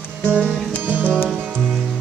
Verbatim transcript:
(no speech)